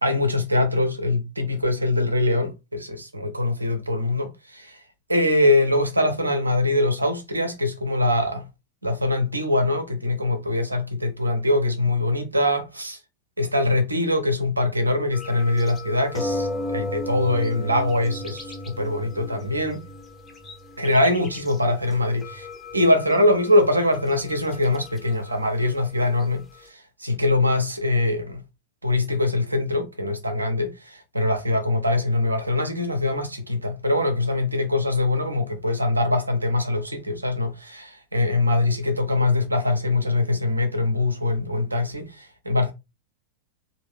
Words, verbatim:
hay muchos teatros, el típico es el del Rey León, ese es muy conocido en todo el mundo. Eh, luego está la zona del Madrid de los Austrias, que es como la, la zona antigua, ¿no? Que tiene como todavía esa arquitectura antigua, que es muy bonita. Está el Retiro, que es un parque enorme que está en el medio de la ciudad, que es, hay de todo, hay un lago, es súper bonito también. En general hay muchísimo para hacer en Madrid. Y Barcelona lo mismo, lo que pasa es que Barcelona sí que es una ciudad más pequeña, o sea, Madrid es una ciudad enorme. Sí que lo más eh, turístico es el centro, que no es tan grande, pero la ciudad como tal es enorme. Barcelona sí que es una ciudad más chiquita, pero bueno, que eso también tiene cosas de bueno, como que puedes andar bastante más a los sitios, ¿sabes? ¿No? Eh, en Madrid sí que toca más desplazarse muchas veces en metro, en bus o en, o en taxi. En Bar